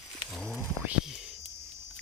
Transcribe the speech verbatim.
โอ้ย